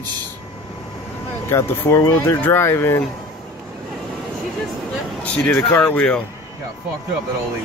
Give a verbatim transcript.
Got the four-wheel they're driving. She just flipped. She did a cartwheel. Got fucked up, that old lady.